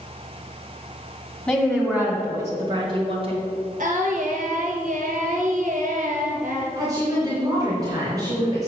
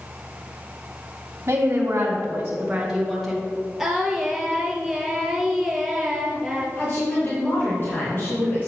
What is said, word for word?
Maybe they were out of the voice of the brand you wanted. Oh yeah, yeah, yeah. Had she lived in modern times, she would have